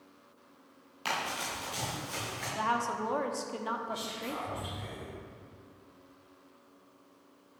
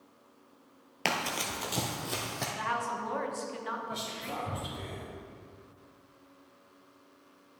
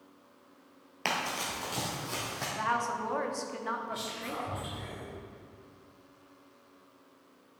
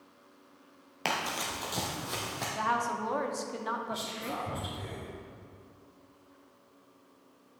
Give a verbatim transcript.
The House of Lords could not but be grateful.